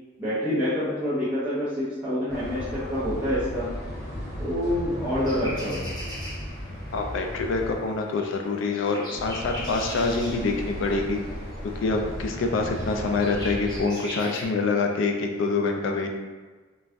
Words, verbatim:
Battery backup भी थोड़ा देखा था, अगर सिक्स थाउज़ेंड एमएएच तक का होता है इसका, तो और ज़्यादा अच्छा होता। हाँ, बैटरी बैकअप होना तो ज़रूरी है और साथ-साथ फ़ास्ट चार्जिंग भी देखनी पड़ेगी, क्योंकि अब किसके पास इतना समय रहता है कि फ़ोन को चार्जिंग में लगा के एक एक, दो दो घंटा वेट